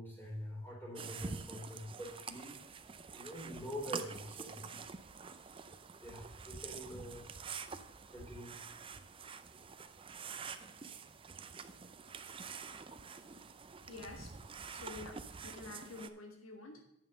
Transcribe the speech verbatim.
and uh, automated responses, but feel you know low value. And yeah, you can uh, continue. Yes, so you can add your more points if you want.